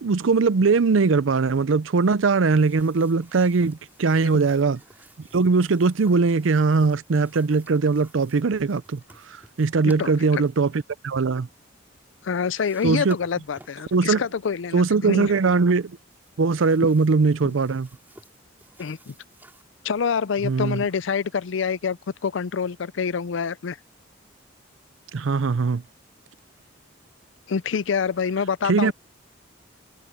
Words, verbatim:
उसको मतलब ब्लेम नहीं कर पा रहे हैं, मतलब छोड़ना चाह रहे हैं लेकिन मतलब लगता है कि क्या ही हो जाएगा। लोग भी, उसके दोस्त भी बोलेंगे कि हाँ हाँ स्नैपचैट डिलीट कर दिया मतलब टॉप ही करेगा अब तो, इंस्टा ये डिलीट कर दिया टॉपिक मतलब टॉप ही करने वाला। हाँ सही है, तो ये उसके तो गलत बात है यार, सोशल इसका तो कोई लेना सोशल देना प्रेशर नहीं के है। कारण भी बहुत सारे लोग मतलब नहीं छोड़ पा रहे हैं। हम्म, चलो यार भाई, अब तो हम्म। मैंने डिसाइड कर लिया है कि अब खुद को कंट्रोल करके ही रहूंगा यार मैं। हाँ हाँ हाँ। ठीक है यार भाई, मैं बताता ठीक है। हूँ।